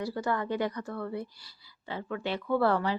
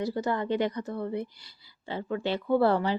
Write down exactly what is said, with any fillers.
আজকে তো আগে দেখাতে হবে। তারপর দেখো বাবা মার